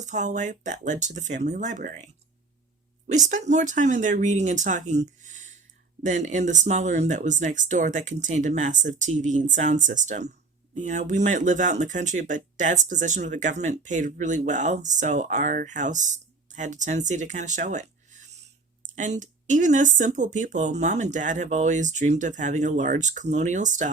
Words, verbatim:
hallway that led to the family library. We spent more time in there reading and talking than in the smaller room that was next door that contained a massive T V and sound system. You know, we might live out in the country, but Dad's position with the government paid really well, so our house had a tendency to kind of show it. And even as simple people, Mom and Dad have always dreamed of having a large colonial-style